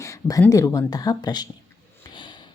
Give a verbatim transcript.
ಬಂದಿರುವಂತಹ ಪ್ರಶ್ನೆ.